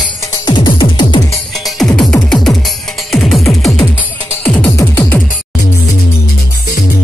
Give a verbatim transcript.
(no speech)